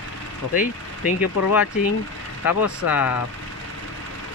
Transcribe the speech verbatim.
Okay? Thank you for watching. Tapos, uh,